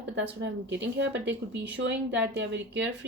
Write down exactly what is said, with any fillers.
but that's what I'm getting here. But they could be showing that they are very carefree